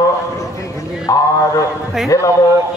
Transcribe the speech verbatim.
আর হেলাবো